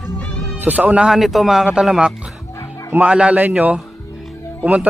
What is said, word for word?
So sa unahan nito mga katalamak, kung maalala nyo, pumunta